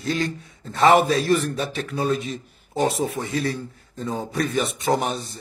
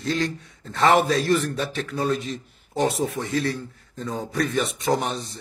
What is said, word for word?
healing, and how they're using that technology also for healing, you know, previous traumas.